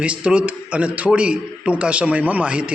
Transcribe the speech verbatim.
વિસ્તૃત અને થોડી ટૂંકા સમયમાં માહિતી